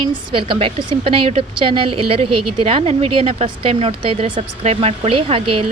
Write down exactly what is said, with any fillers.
Friends, welcome back to ಸಿಂಪನಾ YouTube channel. ಎಲ್ಲರೂ ಹೇಗಿದ್ದೀರಾ? ನನ್ನ ವಿಡಿಯೋನ ಫಸ್ಟ್ ಟೈಮ್ ನೋಡ್ತಾ ಇದ್ದರೆ ಸಬ್ಸ್ಕ್ರೈಬ್ ಮಾಡ್ಕೊಳ್ಳಿ. ಹಾಗೆ